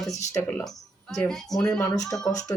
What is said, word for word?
চেষ্টা করলাম যে মনের মানুষটা কষ্ট